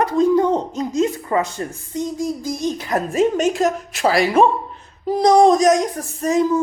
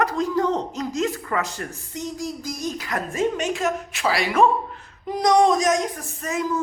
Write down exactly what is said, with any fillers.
But we know in these questions, C D D E, can they make a triangle? No, they are in the same